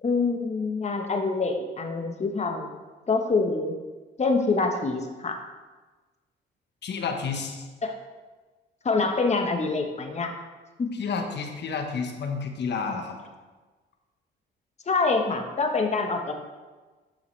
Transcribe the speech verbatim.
อืมงานอดิเรกอีกอันหนึ่งที่ทำก็คือเล่นพิลาทิสค่ะพิลาทิสเขานับเป็นงานอดิเรกไหมเนี่ยพิลาทิสพิลาทิสมันคือกีฬาเหรอครับใช่ค่ะก็เป็นการออกกำ